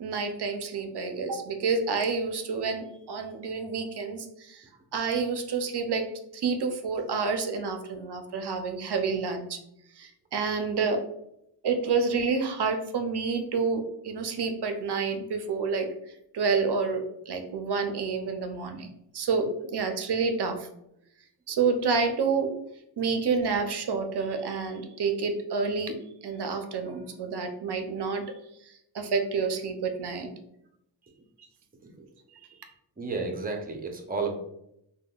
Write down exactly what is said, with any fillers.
nighttime sleep, I guess, because I used to, when on during weekends, I used to sleep like three to four hours in afternoon after having heavy lunch. And uh, it was really hard for me to, you know, sleep at night before like twelve or like one a m in the morning. So yeah, it's really tough. So try to make your nap shorter and take it early in the afternoon, so that might not affect your sleep at night. Yeah, exactly. It's all